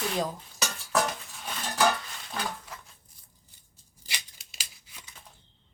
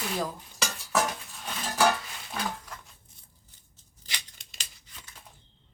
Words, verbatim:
ทีเดียว